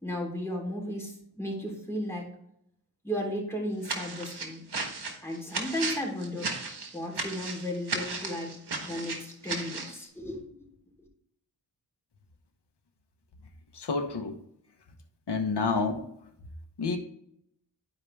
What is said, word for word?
Now, V R movies make you feel like you are literally inside the screen. And sometimes I wonder what film will look like the next ten years. So true. And now we